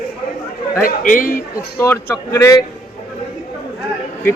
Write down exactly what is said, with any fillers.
এই উত্তর চক্রে